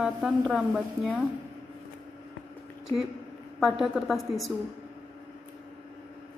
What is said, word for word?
Kelihatan rambatnya di pada kertas tisu.